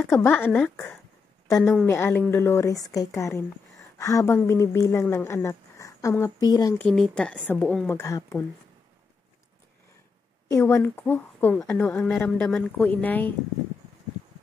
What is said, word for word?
ka ba, anak? Tanong ni Aling Dolores kay Karen habang binibilang ng anak ang mga pirang kinita sa buong maghapon. Ewan ko kung ano ang naramdaman ko, inay.